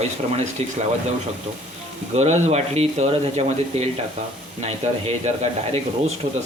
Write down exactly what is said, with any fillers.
चॉईसप्रमाणे sticks लावत जाऊ शकतो. गरज वाटली तरच ह्याच्यामध्ये तेल टाका, नाहीतर हे जर का डायरेक्ट रोस्ट होत